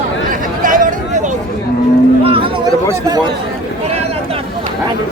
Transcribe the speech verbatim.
এটা বয়স কি বয়স?